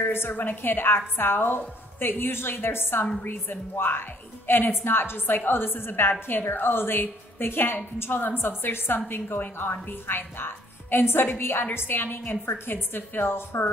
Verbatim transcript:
or when a kid acts out, that usually there's some reason why. And it's not just like, oh, this is a bad kid, or oh, they, they can't control themselves. There's something going on behind that. And so to be understanding and for kids to feel heard